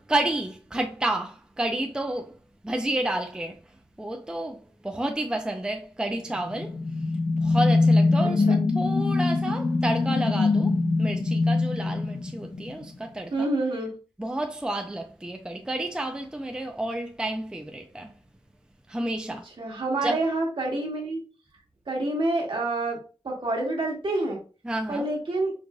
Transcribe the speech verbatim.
कड़ी खट्टा, कड़ी तो भजिए डाल के, वो तो बहुत ही पसंद है। कड़ी चावल बहुत अच्छे लगता है और उसमें थोड़ा सा तड़का लगा दो, मिर्ची का, जो लाल मिर्ची होती है उसका तड़का, बहुत स्वाद लगती है कड़ी। कड़ी चावल तो मेरे ऑल टाइम फेवरेट है हमेशा। अच्छा, हमारे यहाँ कड़ी में कड़ी में पकौड़े तो डलते हैं, हाँ, हाँ, लेकिन